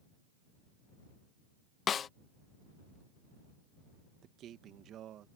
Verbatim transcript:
The gaping jaw,